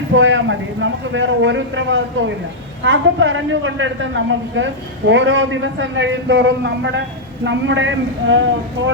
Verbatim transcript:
പോയാൽ മതി, നമുക്ക് വേറെ ഒരു ഉത്തരവാദിത്വവും ഇല്ല. അത് പറഞ്ഞുകൊണ്ടെടുത്ത് നമുക്ക് ഓരോ ദിവസം കഴിയുന്തോറും നമ്മുടെ നമ്മുടെ